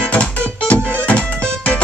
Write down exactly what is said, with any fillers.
(no speech)